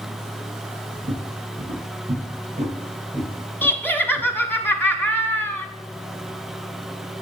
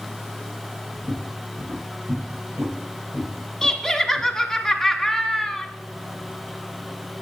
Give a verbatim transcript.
(no speech)